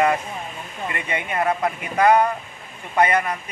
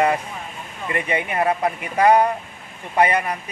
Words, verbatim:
Gereja ini harapan kita supaya nanti